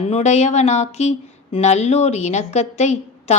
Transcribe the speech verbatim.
தன்னுடையவனாக்கி நல்லோர் இணக்கத்தை